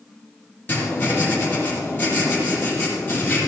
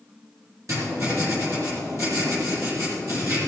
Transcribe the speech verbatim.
(no speech)